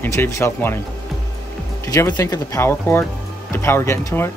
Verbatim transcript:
You can save yourself money. Did you ever think of the power cord? The power getting to it?